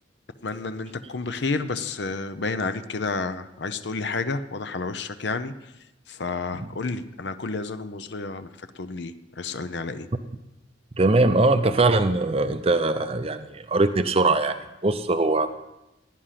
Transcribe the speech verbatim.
أتمنى إن أنت تكون بخير، بس آه، باين عليك كده عايز تقول لي حاجة، واضح على وشك يعني. فقول لي، أنا كل أذان ومصغية محتاج تقول لي إيه، عايز تسألني على إيه؟ تمام. اه انت فعلا، آه، انت يعني قريتني بسرعه. يعني بص، هو